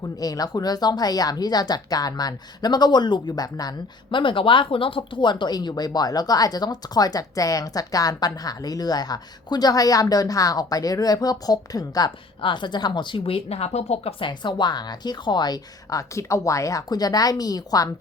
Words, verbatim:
คุณเองแล้วคุณก็ต้องพยายามที่จะจัดการมันแล้วมันก็วนลูปอยู่แบบนั้นมันเหมือนกับว่าคุณต้องทบทวนตัวเองอยู่บ่อยๆแล้วก็อาจจะต้องคอยจัดแจงจัดการปัญหาเรื่อยๆค่ะคุณจะพยายามเดินทางออกไปเรื่อยๆเพื่อพบถึงกับสัจธรรมของชีวิตนะคะเพื่อพบกับแสงสว่างที่คอยคิดเอาไว้ค่ะคุณจะได้มีความ